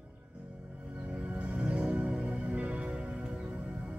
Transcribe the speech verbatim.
(no speech)